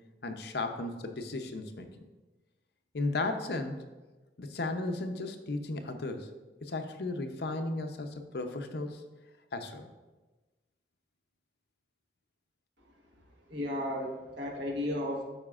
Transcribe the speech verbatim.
and sharpens the decisions making. In that sense, the channel isn't just teaching others, it's actually refining us as a professionals as well. Yeah, that idea of